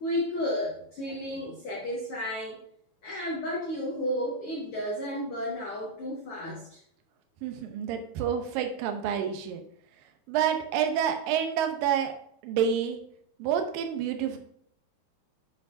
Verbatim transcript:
quick, uh, thrilling, satisfying, and but you hope it doesn't burn out too fast. That perfect comparison. But at the end of the day, both can beautiful